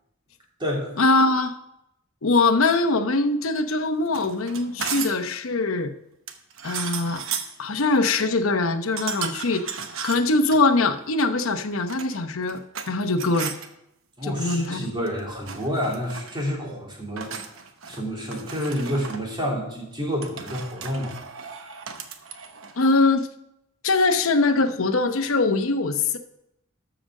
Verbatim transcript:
对，啊、我们我们这个周末我们去的是，呃，好像有十几个人，就是那种去，可能就坐两一两个小时，两三个小时，然后就够了，就哦，十不用太。几个人很多呀，那是这是个活什么什么什么，这是一个什么项机机构组织的活动吗？嗯、这个是那个活动，就是五一五四。